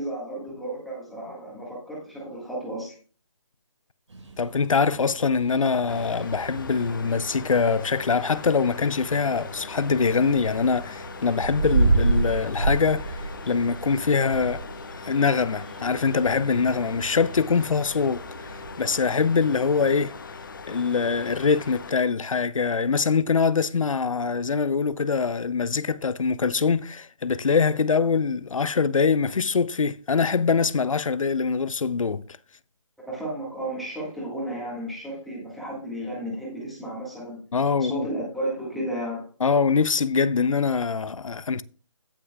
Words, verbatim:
عن ارض الواقع بصراحه ما فكرتش اخد الخطوه اصلا. طب انت عارف اصلا ان انا بحب المزيكا بشكل عام، حتى لو ما كانش فيها حد بيغني. يعني انا انا بحب ال- ال- الحاجة لما يكون فيها نغمة. عارف انت، بحب النغمة، مش شرط يكون فيها صوت، بس بحب اللي هو ايه، ال- الريتم بتاع الحاجة. يعني مثلا ممكن اقعد اسمع زي ما بيقولوا كده المزيكا بتاعت ام كلثوم، بتلاقيها كده اول عشر دقايق مفيش صوت فيه. انا احب انا اسمع العشر دقايق اللي من غير صوت دول. انا فاهمك اه، مش شرط الغنى يعني، مش شرط يبقى في حد بيغني، تحب تسمع مثلا اه اصوات و... الادوات وكده يعني. اه ونفسي بجد ان انا